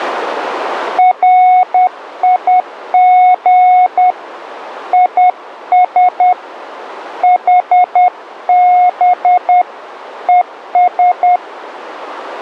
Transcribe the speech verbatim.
(no speech)